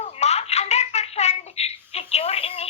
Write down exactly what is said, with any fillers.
March one hundred percent secure in